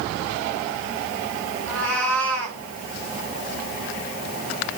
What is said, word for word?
(no speech)